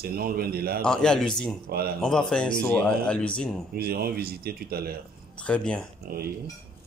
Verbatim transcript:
C'est non loin de là. Ah, il y a l'usine. Voilà. On va faire un saut à, à l'usine. Nous irons visiter tout à l'heure. Très bien. Oui.